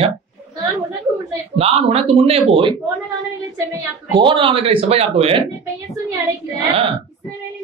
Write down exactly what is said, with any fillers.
நான் உனக்கு முன்னே போய் கோணலானவைகளை செவ்வையாக்குவேன்.